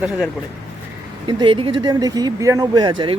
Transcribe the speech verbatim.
দশ হাজার করে, কিন্তু এদিকে যদি আমি দেখি বিরানব্বই হাজার।